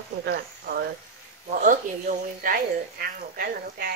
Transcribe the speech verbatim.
Mình coi nè, rồi bỏ ớt nhiều vô nguyên trái rồi ăn một cái là nó cay.